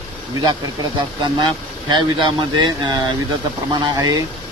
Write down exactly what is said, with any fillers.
विजा कडकडत असताना ह्या विजामध्ये विजाचं प्रमाण आहे